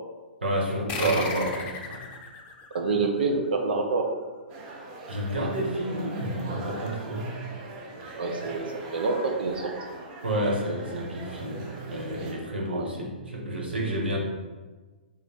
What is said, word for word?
Ouais, sur le pouvoir. Un jeu de paix, de faire de l'argent. J'ai regardé le film. Ouais, ça fait longtemps qu'il est sorti. Ouais, c'est un vieux film. Il est très beau aussi. Je, je sais que j'ai bien